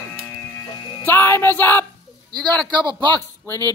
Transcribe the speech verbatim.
Time is up! You got a couple bucks we need.